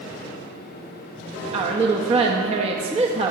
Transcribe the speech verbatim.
Our little friend Harriet Smith,